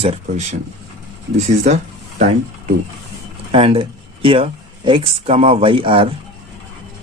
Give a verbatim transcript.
Z position. This is the time two. And here x comma y are